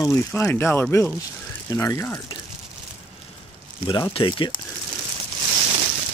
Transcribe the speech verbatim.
normally find dollar bills in our yard, but I'll take it.